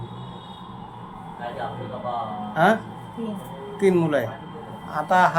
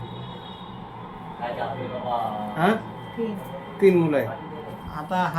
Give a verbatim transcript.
हा तीन मुलं आहे. आता